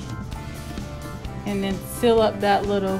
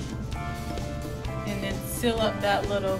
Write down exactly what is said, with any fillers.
and then seal up that little